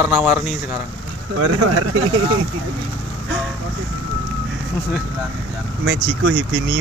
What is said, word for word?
warna-warni sekarang. Warna-warni. Magico Hibini.